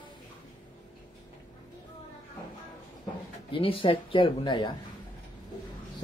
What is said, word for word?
Ini secel bunda ya.